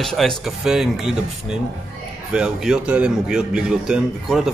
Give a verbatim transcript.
יש אייס קפה עם גלידה בפנים, והעוגיות האלה הן עוגיות בלי גלוטן, וכל הדבר